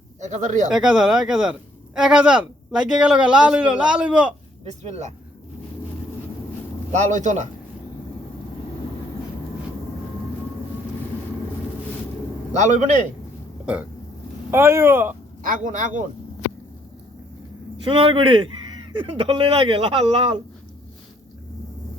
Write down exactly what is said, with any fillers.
এক হাজার রিয়াল এক হাজার এক হাজার এক হাজার লাগিয়ে গেল গা লাল হইল লাল হইব বিসমিল্লাহ লাল হইতো না লাল হইব নি আইও আগুন আগুন সোনার গুড়ি ধরলে লাগে লাল লাল